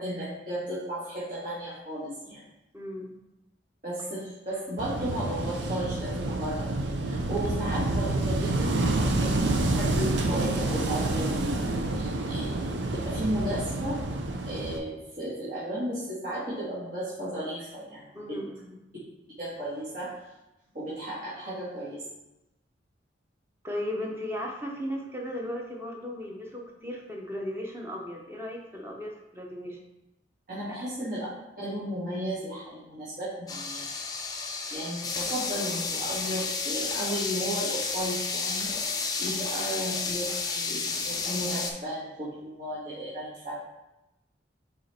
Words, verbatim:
إنك تطلع في حتّة تانية خالص يعني. بس ف بس برضه ما بابطّلش لازم أجرّب، وساعات برضه بتبقى في مجازفة آآ في في الألوان، بس ساعات بتبقى مجازفة ظريفة يعني ب إمم. بتدّيك نتيجة كويسة وبتحقق حاجة كويسة. طيب أنتِ عارفة في ناس كده دلوقتي برضه بيلبسوا كتير في الgraduation أبيض، إيه رأيِك في الأبيض في الgraduation؟ أنا باحس إن الأبيض ده لون مميز لح لمناسبات مميزة، يعني مش بافضّل إن الأبيض أو اللي هو الoff-white يعني يبقى لمناسبة، لخطوبة، لقراية فاتحة.